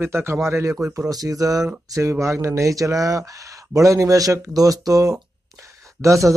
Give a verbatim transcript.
अभी तक हमारे लिए कोई प्रोसीजर से विभाग ने नहीं चलाया। बड़े निवेशक दोस्तों दस हजार